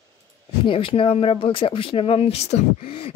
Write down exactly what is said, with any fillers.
Nie, już nie mam Robloxa, już nie mam nic to.